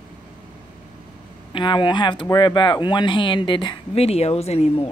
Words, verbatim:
And I won't have to worry about one-handed videos anymore.